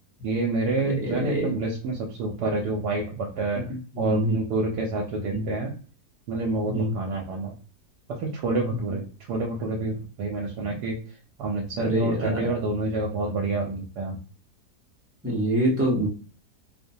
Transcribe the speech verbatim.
ये मेरे शायद एकदम लिस्ट में सबसे ऊपर है, जो व्हाइट बटर और हम्म, गुड़ के साथ जो देते हैं, मुझे वो तो हम्म। खाना है खाना। और फिर छोले भटूरे, छोले भटूरे भी भाई मैंने सुना है कि अमृतसर में अरे और यार, चंडीगढ़ दोनों ही जगह बहुत बढ़िया मिलता है। ये तो